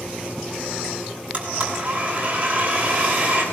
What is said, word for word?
(no speech)